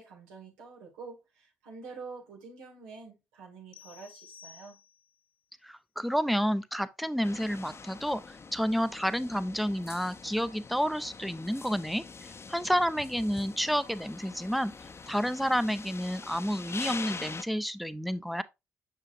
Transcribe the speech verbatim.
감정이 떠오르고 반대로 무딘 경우엔 반응이 덜할 수 있어요. 그러면 같은 냄새를 맡아도 전혀 다른 감정이나 기억이 떠오를 수도 있는 거네. 한 사람에게는 추억의 냄새지만 다른 사람에게는 아무 의미 없는 냄새일 수도 있는 거야.